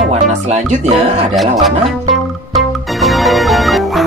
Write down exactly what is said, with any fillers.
Warna selanjutnya adalah warna